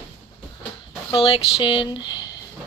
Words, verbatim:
collection.